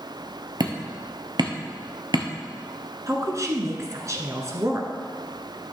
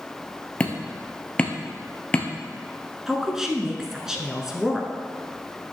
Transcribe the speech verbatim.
How could she make such nails work?